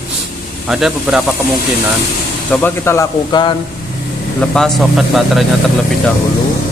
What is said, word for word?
Ada beberapa kemungkinan. Coba kita lakukan lepas soket baterainya terlebih dahulu.